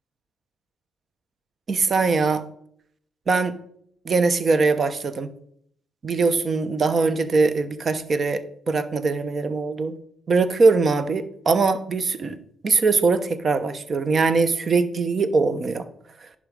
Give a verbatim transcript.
İhsan ya, ben gene sigaraya başladım. Biliyorsun daha önce de e, birkaç kere bırakma denemelerim oldu. Bırakıyorum abi ama bir, sü- bir süre sonra tekrar başlıyorum. Yani sürekliliği olmuyor.